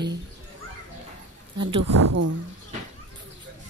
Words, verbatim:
Aduh.